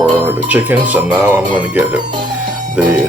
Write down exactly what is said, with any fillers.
for the chickens, and now I'm going to get the, the